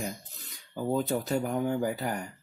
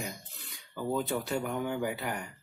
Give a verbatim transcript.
है और वो चौथे भाव में बैठा है।